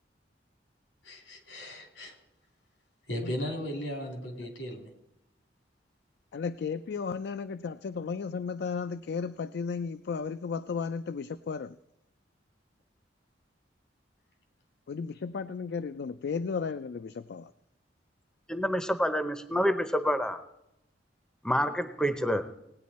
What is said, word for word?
വലിയ ആളാണ് കയറ്റിയല്ലേ. അല്ല, കെ പി യോഹന്നാനൊക്കെ ചർച്ച തുടങ്ങിയ സമയത്ത് അതിനകത്ത് കയറി പറ്റിയിരുന്നെങ്കിൽ ഇപ്പൊ അവർക്ക് പത്ത് പതിനെട്ട് ബിഷപ്പുകാരുണ്ട്. ഒരു ബിഷപ്പായിട്ടൊന്നും കയറി ഇരുന്നുണ്ട്, പേരിന് പറയാനുണ്ട് ബിഷപ്പാവാ. എന്റെ ബിഷപ്പല്ല, മിഷണറി ബിഷപ്പാടാ, മാർക്കറ്റ് പ്രീച്ചർ.